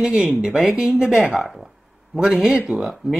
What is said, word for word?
එකේ ඉන්න බෑ. ඒකේ ඉන්න බෑ කාටවත්. මොකද හේතුව මේ